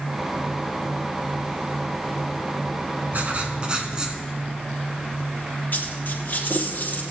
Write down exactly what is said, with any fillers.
(no speech)